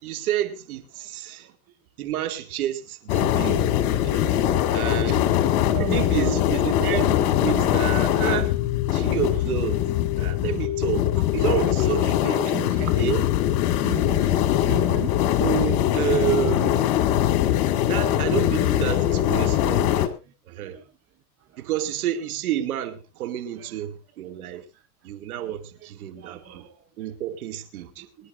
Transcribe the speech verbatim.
You said it's the man should chase the lady, and I think it's, it's the kind of things that uh, she observes. Uh, let me talk. You don't insult me. Okay? Uh, that I don't believe that it's possible. Uh-huh. Because you say you see a man coming into your life, you will now want to give him that book in talking stage.